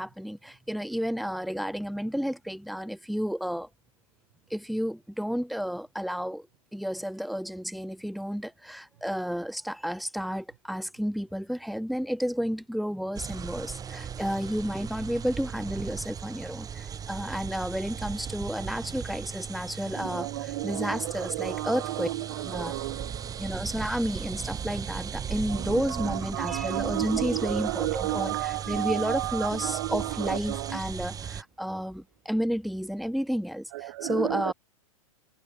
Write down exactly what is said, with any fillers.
happening. You know, even uh, regarding a mental health breakdown, if you uh, if you don't uh, allow yourself the urgency, and if you don't uh, sta uh, start asking people for help, then it is going to grow worse and worse. Uh, you might not be able to handle yourself on your own. Uh, and uh, when it comes to a natural crisis, natural uh, disasters like earthquake, uh, you know, tsunami and stuff like that, that in those moments as well, the urgency is very important, or there'll be a lot of loss of life and uh, um, amenities and everything else. So uh,